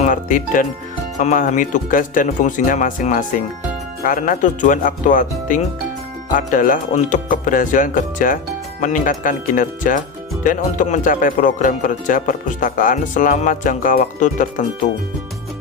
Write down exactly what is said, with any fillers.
mengerti dan memahami tugas dan fungsinya masing-masing. Karena tujuan actuating adalah untuk keberhasilan kerja, meningkatkan kinerja, dan untuk mencapai program kerja perpustakaan selama jangka waktu tertentu.